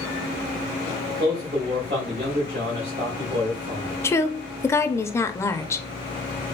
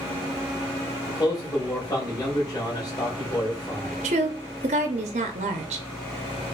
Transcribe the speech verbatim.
The close of the war found the younger John a stocky boy of five. True, the garden is not large.